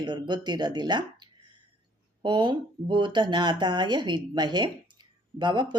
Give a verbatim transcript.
ಗೊತ್ತಿರೋದಿಲ್ಲ. ಓಂ ಭೂತನಾಥಾಯ ವಿದ್ಮಹೆ ಭವಪುತ್ರ